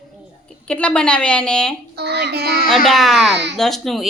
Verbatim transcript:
કેટલા બનાવ્યા એને? અઢાર. દસનું